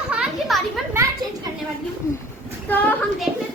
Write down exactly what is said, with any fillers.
हाँ की बारी में मैं चेंज करने वाली हूँ, तो हम देख लेते